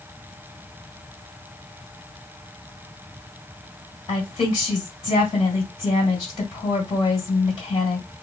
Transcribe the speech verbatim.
I think she's definitely damaged the poor boy's mechanic.